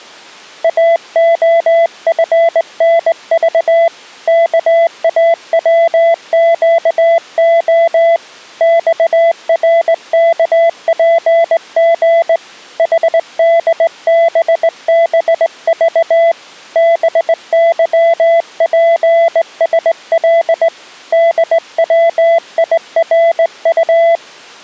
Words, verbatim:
(no speech)